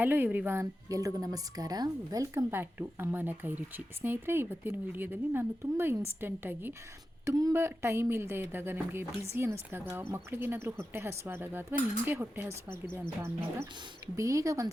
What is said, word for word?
Hello everyone, ಎಲ್ರಿಗೂ ನಮಸ್ಕಾರ. Welcome back to ಅಮ್ಮನ ಕೈ ರುಚಿ. ಸ್ನೇಹಿತರೆ, ಇವತ್ತಿನ ವಿಡಿಯೋದಲ್ಲಿ ನಾನು ತುಂಬ ಇನ್ಸ್ಟೆಂಟಾಗಿ, ತುಂಬ ಟೈಮ್ ಇಲ್ಲದೆ ಇದ್ದಾಗ, ನಿಮಗೆ ಬ್ಯುಸಿ ಅನ್ನಿಸ್ದಾಗ, ಮಕ್ಕಳಿಗೇನಾದರೂ ಹೊಟ್ಟೆ ಹಸುವಾದಾಗ ಅಥವಾ ನಿಮಗೆ ಹೊಟ್ಟೆ ಹಸುವಾಗಿದೆ ಅಂತ ಅನ್ನೋವಾಗ ಬೇಗ ಒಂದು